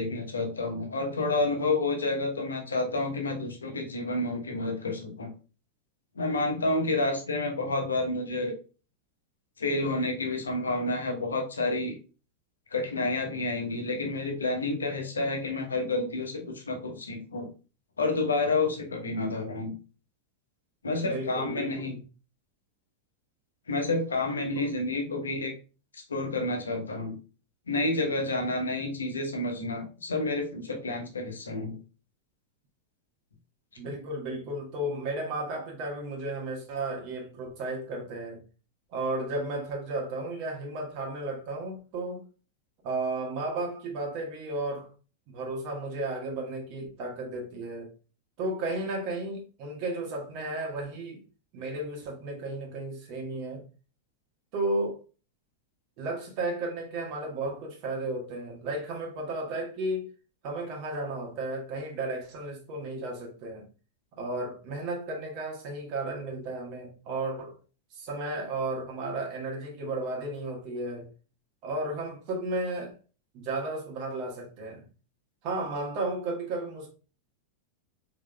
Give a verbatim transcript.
देखना चाहता हूँ और थोड़ा अनुभव हो जाएगा तो मैं चाहता हूँ कि मैं दूसरों के जीवन में उनकी मदद कर सकूँ। मैं मानता हूँ कि रास्ते में बहुत बार मुझे फेल होने की भी संभावना है, बहुत सारी कठिनाइयाँ भी आएंगी, लेकिन मेरी प्लानिंग का हिस्सा है कि मैं हर गलतियों से कुछ ना कुछ सीखूं और दोबारा उसे कभी ना दोहराऊं। मैं सिर्फ बिल्कुल, काम में बिल्कुल। नहीं मैं सिर्फ काम में नहीं, जिंदगी को भी एक एक्सप्लोर करना चाहता हूँ। नई जगह जाना, नई चीजें समझना, सब मेरे फ्यूचर प्लान्स का हिस्सा है। बिल्कुल, बिल्कुल। तो मेरे माता पिता भी मुझे हमेशा ये प्रोत्साहित करते हैं। और जब मैं थक जाता हूँ या हिम्मत हारने लगता हूँ तो माँ बाप की बातें भी और भरोसा मुझे आगे बढ़ने की ताकत देती है। तो कहीं ना कहीं उनके जो सपने हैं वही मेरे भी सपने कहीं ना कहीं सेम ही है। तो लक्ष्य तय करने के हमारे बहुत कुछ फायदे होते हैं। लाइक हमें पता होता है कि हमें कहाँ जाना होता है, कहीं डायरेक्शन इसको नहीं जा सकते हैं और मेहनत करने का सही कारण मिलता है हमें, और समय और हमारा एनर्जी की बर्बादी नहीं होती है, और हम खुद में ज़्यादा सुधार ला सकते हैं। हाँ, मानता हूँ कभी कभी